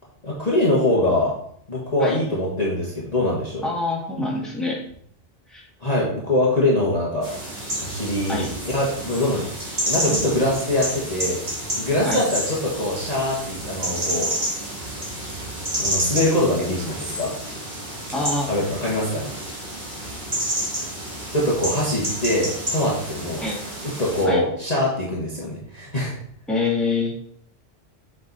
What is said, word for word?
まあ、クリーの方が僕はい。はいいと思ってるんですけど、どうなんでしょああ、そうなんですね。う。はい、僕はクリーの方がなんか、知り、はい。いや、どうどうなんですなんかずっとグラスでやってて、グラスはい。だったらちょっとこう、シャーっていったのをこう、この滑ることができるじゃないですか。あれ、ああ、わかりますかね。ちょっとこう走って、止まっても、え、ちょっとはい。こう、シャーっていくんですよね。えー